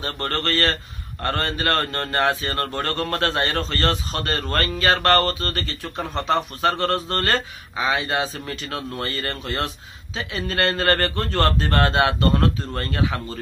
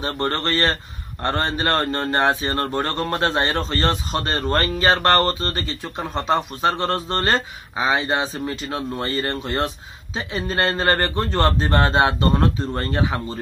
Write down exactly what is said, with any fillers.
بودو که آرو اندلا ناسیانور بودو که مده زایرو خیاس خود روانگر باوتو ده که چوکن خطا فسر گرز دوله آیدا سمیتینو نوایی رنگ خیاس ته اندلا اندلا بکن جواب دی بعد دهانو تو روانگر همگوری